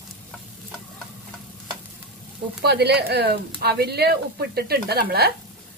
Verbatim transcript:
ഉപ്പ് അതില് അവില് ഉപ്പ് ഇട്ടിട്ടുണ്ട് നമ്മള്.